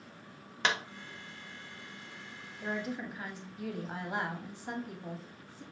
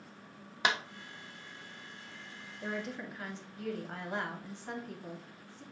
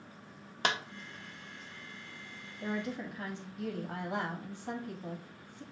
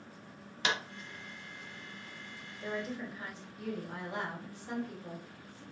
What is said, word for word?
There are different kinds of beauty I allow, and some people